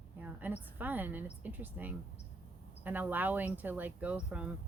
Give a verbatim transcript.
Yeah, and it's fun and it's interesting, and allowing to like go from